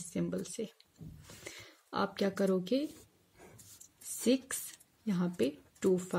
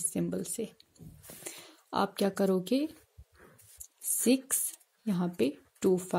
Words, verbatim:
Symbol से। आप क्या करोगे, सिक्स यहाँ पे टू फाइव